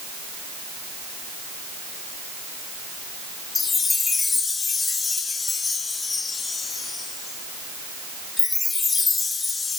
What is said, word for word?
(no speech)